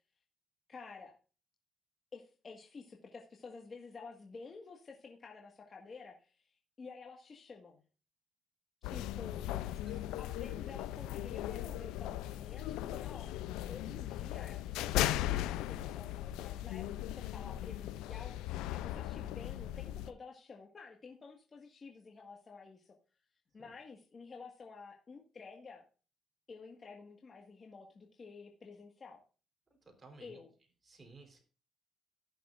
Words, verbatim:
Cara, é, é difícil, porque as pessoas às vezes elas veem você sentada na sua cadeira e aí elas te chamam. Tipo, às vezes elas poderiam resolver o relacionamento, ó, hoje em dia, mas na época que eu tinha lá presencial, as pessoas te veem o tempo todo, elas te chamam. Claro, tem pontos positivos em relação a isso, Sim. mas em relação à entrega, eu entrego muito mais em remoto do que presencial. Eu. Totalmente. Sim, sim.